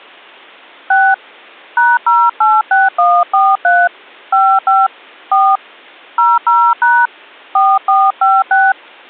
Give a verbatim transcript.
(no speech)